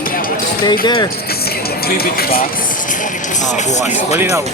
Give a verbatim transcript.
Stay there. Bibit ba? Ah, bukas. Malinaw.